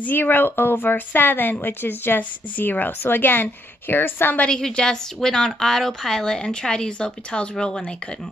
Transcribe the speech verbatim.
zero over seven, which is just zero. So again, here's somebody who just went on autopilot and tried to use L'Hopital's rule when they couldn't.